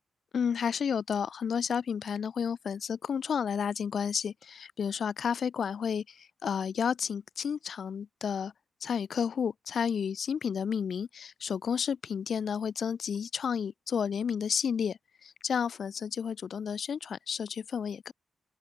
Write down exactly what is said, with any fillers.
嗯，还是有的。很多小品牌呢会用粉丝共创来拉近关系，比如说啊，咖啡馆会呃邀请经常的参与客户参与新品的命名，手工饰品店呢会征集创意做联名的系列，这样粉丝就会主动的宣传，社区氛围也更。